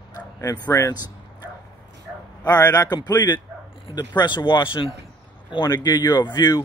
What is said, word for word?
and friends. All right, I completed the pressure washing. I want to give you a view